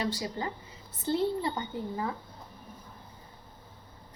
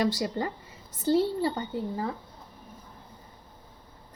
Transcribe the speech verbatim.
ஷேப்பில். ஸ்லீவில் பார்த்தீங்கன்னா